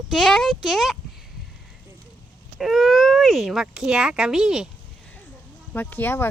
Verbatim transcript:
เก๋เลยเก๋อุ้ยบักเขียกะวี่บักเขียบัก